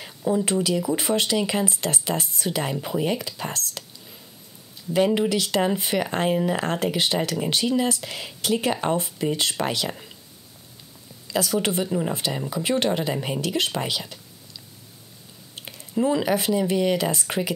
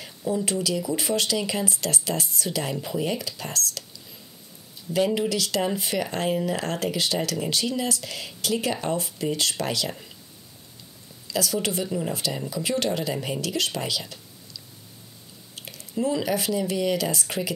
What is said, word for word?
und du dir gut vorstellen kannst, dass das zu deinem Projekt passt. Wenn du dich dann für eine Art der Gestaltung entschieden hast, klicke auf Bild speichern. Das Foto wird nun auf deinem Computer oder deinem Handy gespeichert. Nun öffnen wir das Cricut